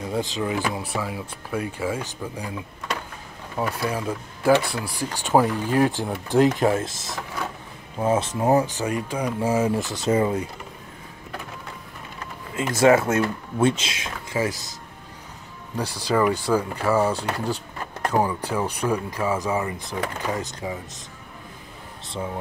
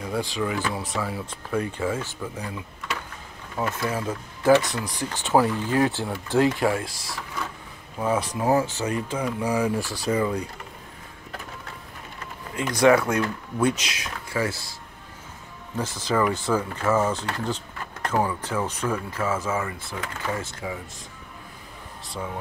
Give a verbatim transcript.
Now that's the reason I'm saying it's P-case, but then I found a Datsun six twenty Ute in a D-case last night, so you don't know necessarily exactly which case necessarily certain cars. You can just kind of tell certain cars are in certain case codes. So